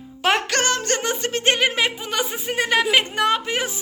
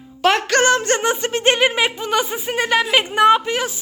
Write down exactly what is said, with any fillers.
Bakkal amca nasıl bir delirmek bu? Nasıl sinirlenmek? Ne yapıyorsun?